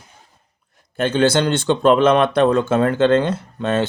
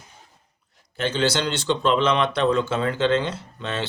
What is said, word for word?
calculation में जिसको problem आता है वो लोग कमेंट करेंगे, मैं